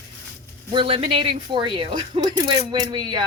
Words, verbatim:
we're eliminating for you when, when, when we, uh,